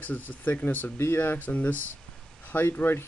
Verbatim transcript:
is the thickness of dx, and this height right